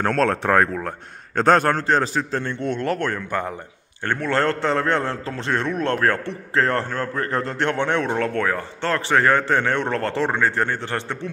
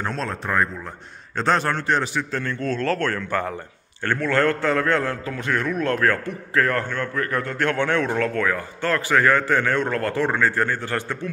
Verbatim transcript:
sen omalle traikulle. Ja tää saa nyt jäädä sitten niinku lavojen päälle. Eli mulla ei ole täällä vielä nyt tommosia rullaavia pukkeja, niin mä käytän ihan vaan eurolavoja. Taakse ja eteen eurolavatornit ja niitä saa sitten